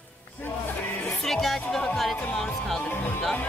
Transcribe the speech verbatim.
Sürekli her türlü hakarete maruz kaldık burada.